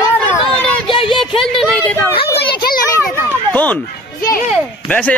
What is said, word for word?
ये खेलने नहीं देता, हमको ये खेलने नहीं देता। कौन? ये वैसे